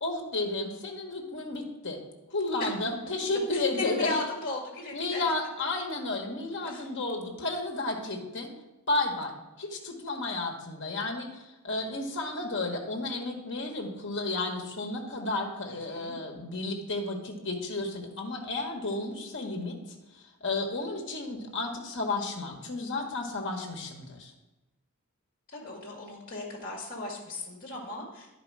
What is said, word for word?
Oh dedim, senin hükmün bitti. Kullandım, teşekkür ederim. Miladın doğdu, güle güle. Milad, aynen öyle, miladın doğdu. Paranı da hak ettin. Bay bay. Hiç tutmam hayatında. Yani e, insanda da öyle. Ona emek veririm. Yani sonuna kadar e, birlikte vakit geçiriyorsak. Ama eğer dolmuşsa limit, e, onun için artık savaşmam. Çünkü zaten savaşmışımdır. Tabii o, da, o noktaya kadar savaşmışsındır ama